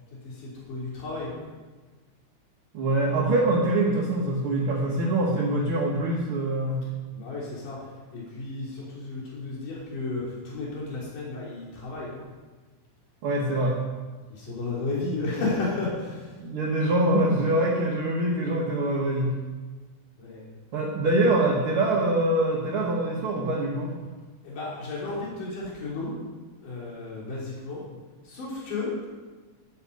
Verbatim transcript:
Peut-être essayer de trouver du travail. Ouais, après, intérim, de toute façon, ça se trouve hyper facilement. C'est une voiture en plus. Euh... Bah oui, c'est ça. Et puis surtout le truc de se dire que tous mes potes la semaine, bah, ils travaillent. Ouais, c'est vrai. Ils sont dans la vraie vie. Il y a des gens, c'est vrai que j'ai oublié que les gens étaient dans la vraie vie. Ouais. D'ailleurs, t'es là, euh, t'es là vendredi soir ou pas du coup? Eh bah, j'avais envie de te dire que non, euh, basiquement. Sauf que